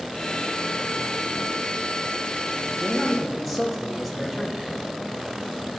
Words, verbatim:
Do not insult me, Inspector.